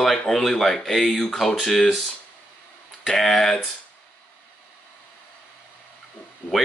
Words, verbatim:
Like only like A A U coaches, dads,